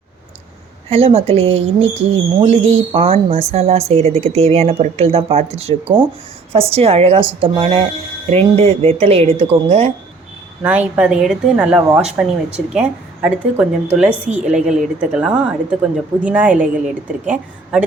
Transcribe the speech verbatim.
Hello மக்களே, இன்றைக்கி மூலிகை பான் மசாலா செய்கிறதுக்கு தேவையான பொருட்கள் தான் பார்த்துட்ருக்கோம். ஃபஸ்ட்டு அழகாக சுத்தமான ரெண்டு வெத்தலை எடுத்துக்கோங்க. நான் இப்போ அதை எடுத்து நல்லா வாஷ் பண்ணி வச்சுருக்கேன். அடுத்து கொஞ்சம் துளசி இலைகள் எடுத்துக்கலாம். அடுத்து கொஞ்சம் புதினா இலைகள் எடுத்திருக்கேன். அடுத்து